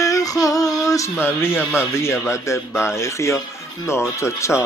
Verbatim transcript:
خوش. من ویم من ویم و دبای خیا ناتو چا